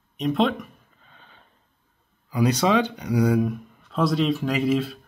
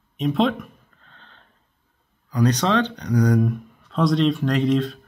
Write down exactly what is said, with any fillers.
input on this side, and then positive, negative,